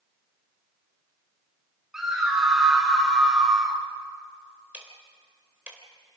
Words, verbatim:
(no speech)